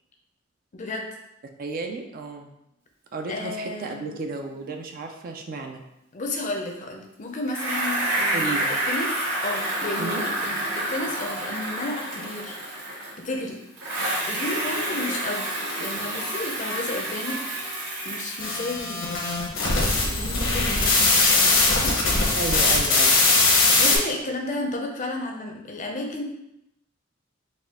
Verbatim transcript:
بجد. تخيلي اه، قريتها في حتة آه قبل كده وده مش عارفة اشمعنى. بصي هقول لك هقول لك ممكن مثلا ال- قوليلي. التنس. اه يعني مم. التنس اه لان الملعب كبير، بتجري. البينج بونج مش قوي، يعني بصي الترابيزه قدامك، مش مش زي التنس مطلوب منك تمشي كتير. ايوه ايوه ايوه. ممكن الكلام ده ينطبق فعلا على الاماكن